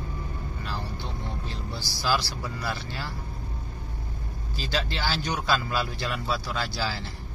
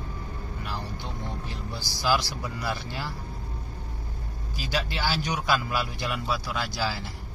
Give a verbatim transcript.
Nah, untuk mobil besar sebenarnya tidak dianjurkan melalui Jalan Batu Raja ini.